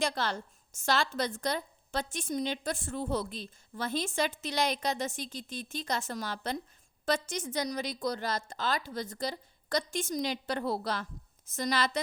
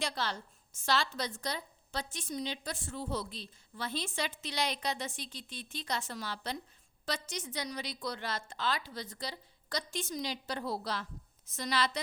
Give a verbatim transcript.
नित्यकाल सात बजकर पच्चीस मिनट पर शुरू होगी। वहीं षटतिला एकादशी की तिथि का समापन पच्चीस जनवरी को रात आठ बजकर इकतीस मिनट पर होगा। सनातन